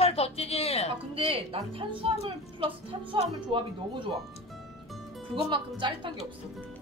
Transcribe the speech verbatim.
더 찌지. 아 근데 난 탄수화물 플러스 탄수화물 조합이 너무 좋아. 그것만큼 짜릿한 게 없어.